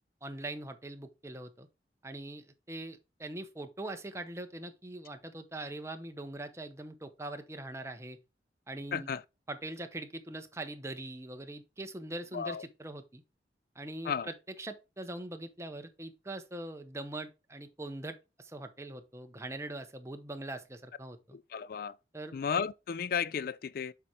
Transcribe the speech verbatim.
Online hotel book केलं होतं आणि ते त्यांनी फोटो असे काढले होते ना, की वाटत होतं, अरे वाह! मी डोंगराच्या एकदम टोकावरती राहणार आहे आणि हॉटेलच्या खिडकीतूनच खाली दरी वगैरे इतके सुंदर-सुंदर वॉव! चित्र होती आणि हां. प्रत्यक्षात तिथं जाऊन बघितल्यावर ते इतकं असं दमट आणि कोंदट असं हॉटेल होतं. घाणेरडं असं भूत बंगला असल्यासारखं होतं. अरे बाबा! तर मग तुम्ही काय केलंत तिथे?